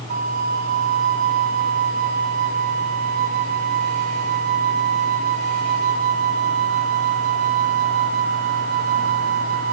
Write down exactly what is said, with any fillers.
(no speech)